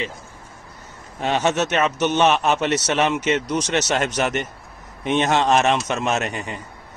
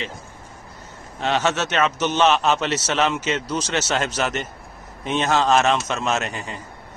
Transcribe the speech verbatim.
हज़रत अब्दुल्ला आप अलैहिस्सलाम के दूसरे साहिबजादे यहाँ आराम फरमा रहे हैं।